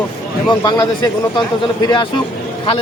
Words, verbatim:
এবং বাংলাদেশে গণতন্ত্র যেন ফিরে আসুক।